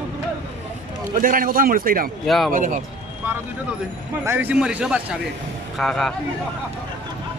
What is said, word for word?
ওদের রানী কত মরিস কইরাম ইয়া দেখো বারো দুইটা দাও দে ভাই বেশি মরিস বাচ্চা বে খা খা